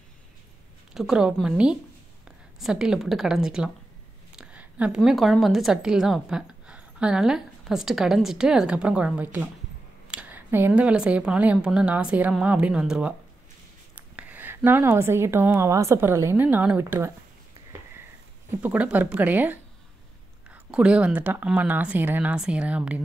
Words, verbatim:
குக்கரை ஓப்பன் பண்ணி சட்டியில் போட்டு கடைஞ்சிக்கலாம். நான் எப்பவுமே குழம்பு வந்து சட்டியில் தான் வைப்பேன். அதனால் ஃபஸ்ட்டு கடைஞ்சிட்டு அதுக்கப்புறம் குழம்பு வைக்கலாம். நான் எந்த வேலை செய்ய போனாலும் என் பொண்ணு நான் செய்கிறேம்மா அப்படின்னு வந்துடுவா. நானும் அவள் செய்யட்டும், அவள் ஆசைப்படலைன்னு நானும் விட்டுருவேன். இப்போ கூட பருப்பு கடையை கூடவே வந்துட்டான், அம்மா நான் செய்கிறேன் நான் செய்கிறேன் அப்படின்னு.